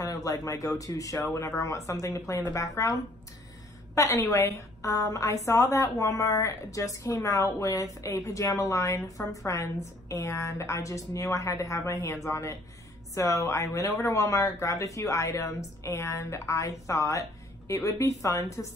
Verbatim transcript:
kind of like my go-to show whenever I want something to play in the background. But anyway, um, I saw that Walmart just came out with a pajama line from Friends, and I just knew I had to have my hands on it. So I went over to Walmart, grabbed a few items, and I thought it would be fun to